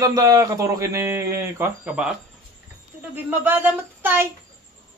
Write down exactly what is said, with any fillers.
Tanda katuro kini ka kabaat. Labi mabada mo tay.